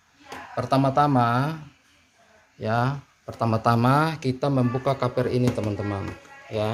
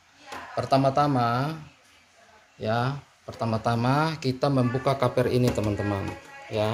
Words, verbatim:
Pertama-tama ya, pertama-tama kita membuka cover ini teman-teman ya.